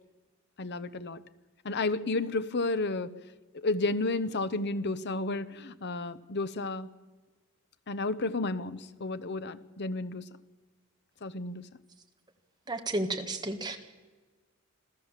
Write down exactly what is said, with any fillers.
I love it a lot. And I would even prefer uh, a genuine South Indian dosa over uh, dosa. And I would prefer my mom's over, the, over that genuine dosa, South Indian dosa. That's interesting.